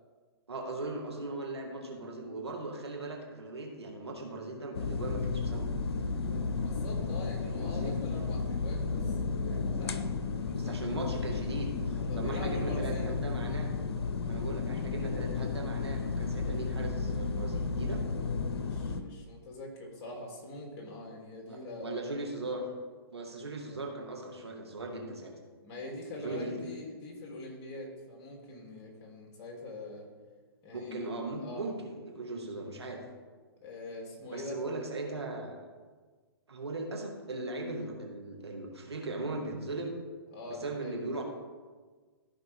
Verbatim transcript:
اه اظن اظن هو اللي لعب ماتش البرازيل، وبرضه خلي بالك اغلبيه يعني ماتش البرازيل ده الاجوان ما كانتش مساعده. بالظبط اه يعني هو اه دخل اربع اجوان بس يعني بس عشان الماتش كان شديد. طب ما احنا جبنا ثلاثه، هل ده معناه؟ ما انا بقول لك احنا جبنا ثلاثه، هل ده معناه كان ساعتها مين حارس البرازيل؟ دي لا مش متذكر بصراحة بس ممكن اه يعني هي دي ده. ولا جوليو سيزار؟ بس جوليو سيزار كان اصغر شويه، كان صغير جدا ساعتها. ما هي دي خلي بالك، جوليو دي دي في الأولمبياد فممكن كان ساعتها ممكن يعني اه مم- اه. ممكن يكون جوليو سيزار، مش عارف. آه، اسمه ايه بس ده؟ بقول لك ساعتها هو للاسف اللعيب ال- ال- الافريقي عموما بيتظلم اه دي بسبب ان حقيقة. بيقولوا